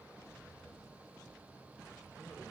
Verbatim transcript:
(no speech)